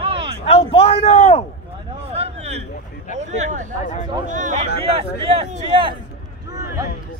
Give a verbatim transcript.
Albino! Yes, yes, yes.